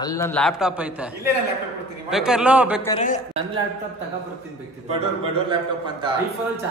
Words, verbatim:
ಅಲ್ಲಿ ನನ್ನ ಲ್ಯಾಪ್ಟಾಪ್ ಐತೆ, ಬೇಕಾದ್ರೆ ಬೇಕಾದ್ರೆ ನನ್ನ ಲ್ಯಾಪ್ಟಾಪ್ ತಗೋ ಬರ್ತೀನಿ ಬೇಕಿದ್ರೆ. ಬಡೋರ್ ಬಡೋರ್ ಲ್ಯಾಪ್ಟಾಪ್ ಅಂತ ಐಫೋನ್